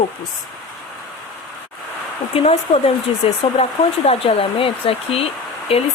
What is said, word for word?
grupos. O que nós podemos dizer sobre a quantidade de elementos é que eles